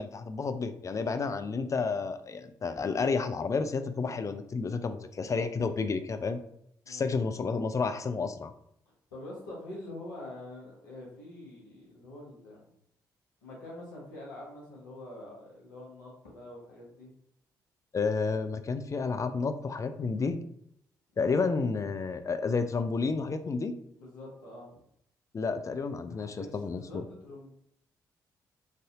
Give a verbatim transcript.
أنت هتتبسط بيها، يعني بعيدا عن ان انت يعني انت الاريح العربيه، بس هي تجربه حلوه انك تركب موتوسيكل سريع كده وبتجري كده، فاهم؟ تستكشف المسارات المسار احسن واسرع. طب يا اسطى، في اللي هو آه، في اللي هو المكان مثلا، في العاب مثلا اللي هو اللي هو النط بقى والحاجات دي. آه مكان فيه العاب نط وحاجات من دي تقريبا، آه زي ترامبولين وحاجات من دي. بالظبط اه. لا تقريبا ما عندناش يا اسطى في مش المنصوره. شرط تروم.